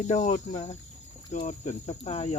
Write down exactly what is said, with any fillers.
โดดมาโดดจนจะปลาย